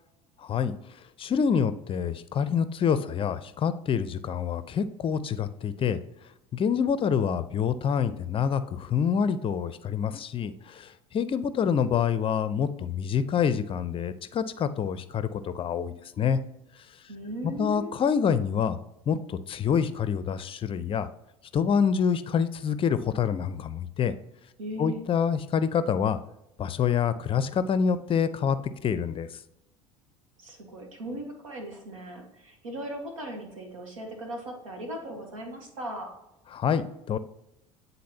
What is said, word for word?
はい。種類によって光の強さや光っている時間は結構違っていて、ゲンジボタルは秒単位で長くふんわりと光りますし、平家ボタルの場合はもっと短い時間でチカチカと光ることが多いですね。うまた、ーん。海外にはもっと強い光を出す種類や、一晩中光り続けるホタルなんかもいて、そういっええ。た光り方は場所や暮らし方によって変わってきているんです。すごい興味深いですね。いろいろホタルについて教えてくださってありがとうございました。はい。ど